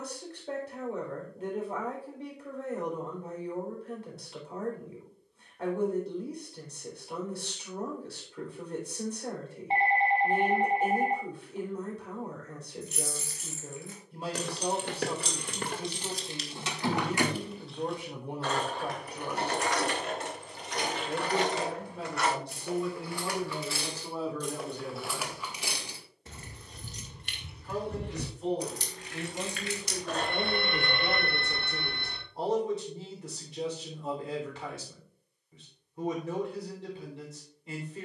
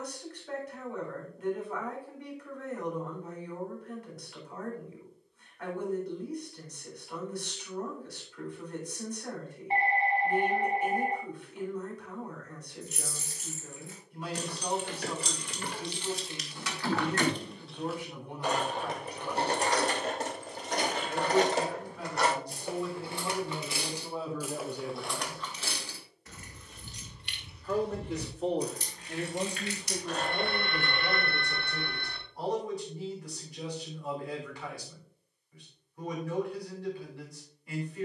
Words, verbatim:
I must expect, however, that if I can be prevailed on by your repentance to pardon you, I will at least insist on the strongest proof of its sincerity. Name any proof in my power, answered Jones eagerly. He might himself have suffered physical pain and the absorption of one of those cracked drugs. Edward and medicine, so with any other motive whatsoever, that was it. Parliament is full of it, and it runs newspapers only as one of its activities, all of which need the suggestion of advertisement, who would note his independence and fear